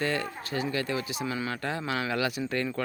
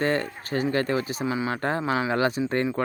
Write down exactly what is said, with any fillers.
చూస్తే స్టేషన్కి అయితే వచ్చేసాం అనమాట. మనం వెళ్ళాల్సిన ట్రైన్ కూడా